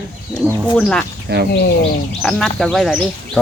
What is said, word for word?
ปูนละกันนัดกันไว้หลายดิ